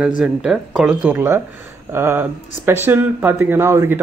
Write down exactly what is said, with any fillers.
கொளத்தூரில் special பார்த்தீங்கன்னா அவர்கிட்ட